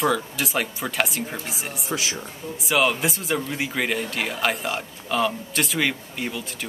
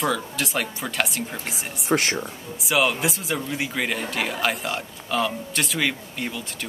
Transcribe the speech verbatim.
for just like for testing purposes. For sure. So this was a really great idea, I thought, um, just to be able to do